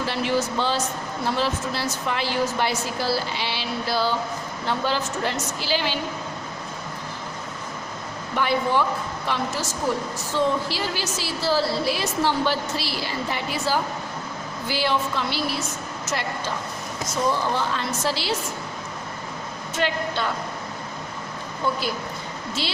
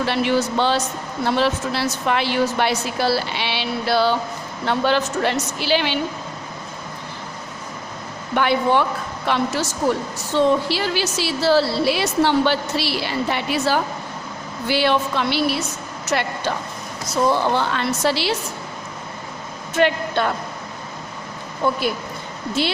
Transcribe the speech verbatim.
student use bus, number of students five use bicycle, and uh, number of students eleven by walk come to school. So here we see the less number three, and that is a way of coming is tractor. So our answer is tractor. Okay. This